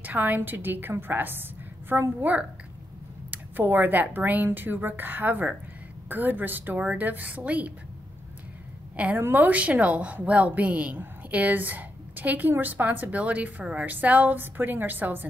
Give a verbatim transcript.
time to decompress from work, for that brain to recover, good restorative sleep. And emotional well-being is taking responsibility for ourselves, putting ourselves in